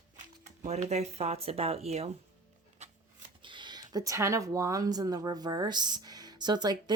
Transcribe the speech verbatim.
What are their thoughts about you? The Ten of Wands in the reverse. So it's like